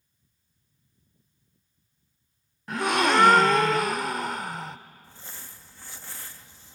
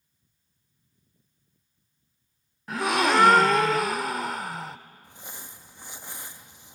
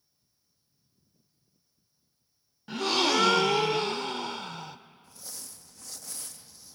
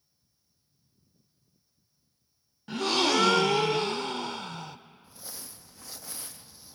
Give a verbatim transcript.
(no speech)